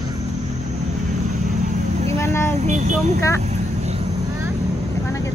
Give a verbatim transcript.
Gimana di zoom, Kak?